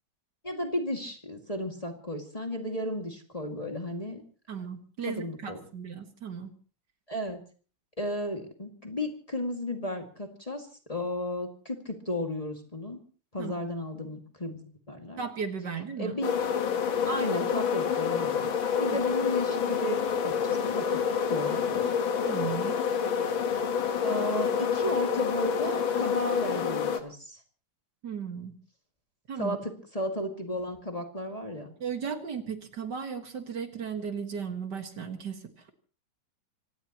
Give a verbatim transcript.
Ya da bir diş sarımsak koysan ya da yarım diş koy böyle hani Tamam. Lezzet tadımlık olur. katsın biraz. Tamam. Evet. Ee, bir kırmızı biber katacağız. Ee, küp küp doğruyoruz bunu. Tamam. Pazardan aldığımız kırmızı biberler. Kapya biber değil mi? Ee, bir, aynen kapya biber. Bir de böyle yeşil biberi katacağız. O da küp küp doğruyoruz. Tamam. Ee, iki orta boyda kabak rendeleyeceğiz. Hmm. Tamam. Salatalık, salatalık gibi olan kabaklar var ya. Soyacak mıyım peki kabağı yoksa direkt rendeleyeceğim mi başlarını kesip?